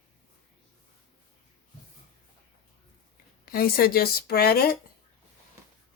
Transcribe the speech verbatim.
Okay, so just spread it.